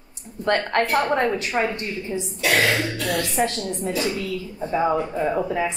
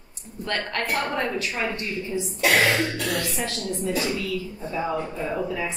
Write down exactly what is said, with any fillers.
But I thought what I would try to do, because the session is meant to be about uh, open access